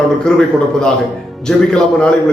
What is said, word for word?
அவர் கிருபை கொடுப்பதாக. ஜெபிக்கலாம். நாளை